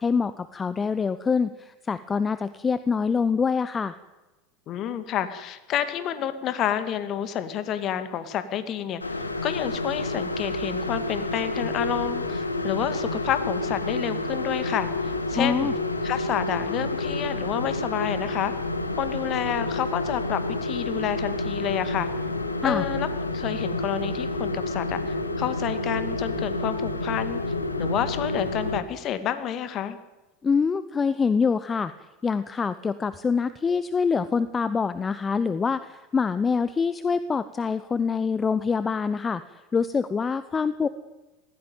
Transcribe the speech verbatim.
ให้เหมาะกับเขาได้เร็วขึ้นสัตว์ก็น่าจะเครียดน้อยลงด้วยอะค่ะ อืมค่ะการที่มนุษย์นะคะเรียนรู้สัญชาตญาณของสัตว์ได้ดีเนี่ยก็ยังช่วยสังเกตเห็นความเปลี่ยนแปลงทางอารมณ์หรือว่าสุขภาพของสัตว์ได้เร็วขึ้นด้วยค่ะอ๋อเช่นถ้าสัตว์อะเริ่มเครียดหรือว่าไม่สบายอะนะคะคนดูแลเขาก็จะปรับวิธีดูแลทันทีเลยอะค่ะเออค่ะ แล้วคุณเคยเห็นกรณีที่คนกับสัตว์อะเข้าใจกันจนเกิดความผูกพันหรือว่าช่วยเหลือกันแบบพิเศษบ้างไหมอะคะ อืมเคยเห็นอยู่ค่ะอย่างข่าวเกี่ยวกับสุนัขที่ช่วยเหลือคนตาบอดนะคะหรือว่าหมาแมวที่ช่วยปลอบใจคนในโรงพยาบาลนะคะรู้สึกว่าความผูก